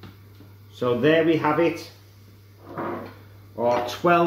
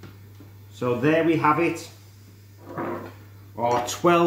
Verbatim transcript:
So there we have it, our twelve